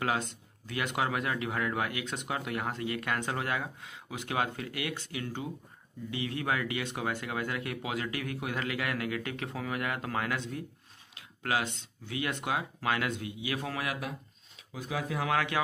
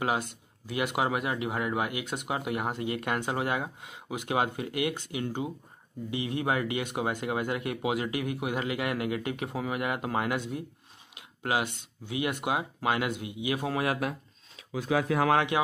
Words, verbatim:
Plus we square बचा divided by x square, तो यहाँ से ये कैंसिल हो जाएगा। उसके बाद फिर x into D we by D x को वैसे का वैसे रखिए, पॉजिटिव ही को इधर ले गया नेगेटिव के फॉर्म में हो जाएगा, तो minus we plus we square minus we ये फॉर्म हो जाता है। उसके बाद फिर हमारा क्या